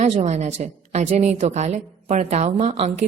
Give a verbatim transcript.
ક્યાં જવાના છે? આજે નહીં તો કાલે. પણ તાવમાં અંકિત